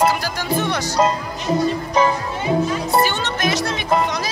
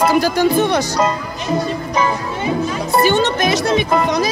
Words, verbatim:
Искам да танцуваш. Силно пееш на микрофона.